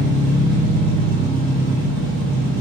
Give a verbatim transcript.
(no speech)